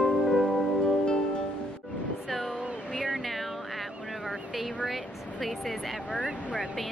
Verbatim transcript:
So we are now at one of our favorite places ever. We're at Band